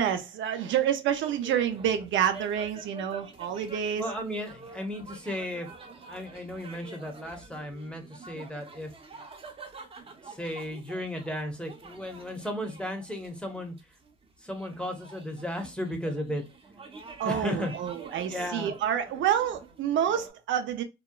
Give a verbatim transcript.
Yes, uh, dur- especially during big gatherings, you know, Well, holidays. I mean, I mean to say, I, I know you mentioned that last time. I meant to say that if, say, during a dance, like when when someone's dancing and someone someone causes a disaster because of it. Oh, oh, I see. Yeah, All right. Well, most of the